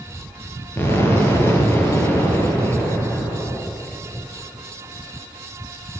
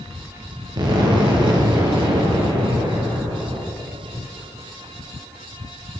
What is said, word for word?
(no speech)